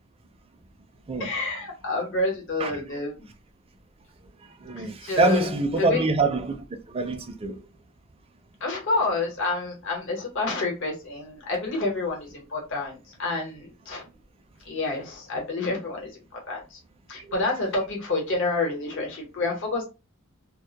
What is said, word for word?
Hmm. I'm friends with all of them. Hmm. That means So you the big, probably have a good personality though. of course, I'm I'm a super free person. I believe everyone is important, and yes, I believe everyone is important. But that's a topic for general relationship. We are focused